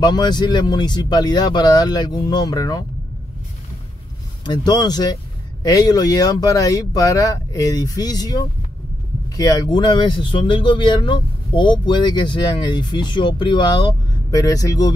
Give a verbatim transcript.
vamos a decirle municipalidad para darle algún nombre, ¿no? Entonces ellos lo llevan para ahí, para edificios que algunas veces son del gobierno o puede que sean edificios privados, pero es el gobierno